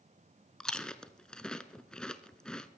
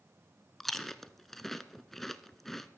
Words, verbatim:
(no speech)